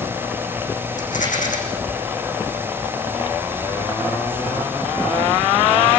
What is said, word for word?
(no speech)